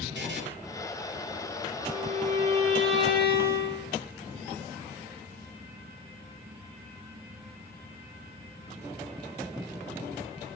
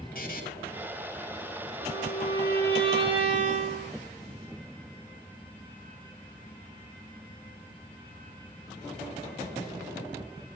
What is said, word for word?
(no speech)